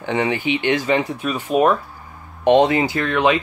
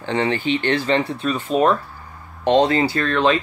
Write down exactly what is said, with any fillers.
and then the heat is vented through the floor. All the interior lights